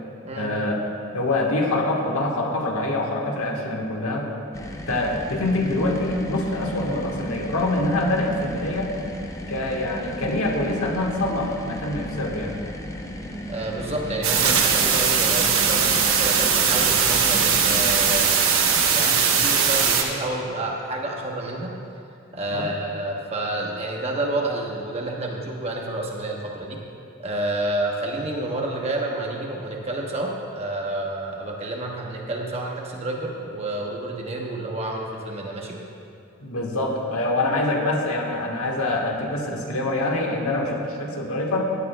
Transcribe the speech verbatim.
آه هو دي حركات كلها حركات رجعيه او حركات رياكشن كلها، فبتنتج دلوقتي نص اسود ونقص الناتج، رغم انها بدات في البدايه ك يعني كنيه كويسه انها تصلح مكان الاكسير يعني. آه بالظبط يعني او حاجه اشهر منها. آه ف يعني ده ده الوضع وده اللي احنا بنشوفه يعني في الرأسمالية الفترة دي. آه خليني من المرة اللي جاية لما نيجي نتكلم سوا آه بكلمك هنتكلم سوا عن تاكسي درايفر وروبرت دينيرو واللي هو عمله في الفيلم ده، ماشي؟ بالظبط. وانا عايزك بس يعني انا عايز اديك بس ديسكليمر يعني ان انا ما شفتش تاكسي درايفر